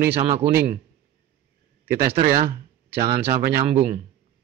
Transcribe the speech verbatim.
Ini sama kuning. Di tester ya, jangan sampai nyambung.